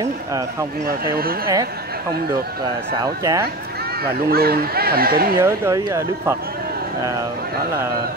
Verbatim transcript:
không theo hướng ác, không được xảo trá và luôn luôn thành kính nhớ tới Đức Phật. Đó là